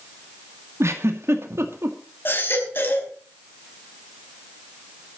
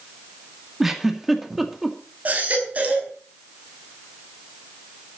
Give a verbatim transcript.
(no speech)